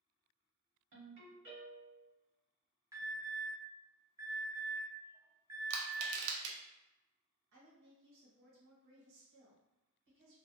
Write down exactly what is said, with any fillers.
I would make use of words more grievous still, because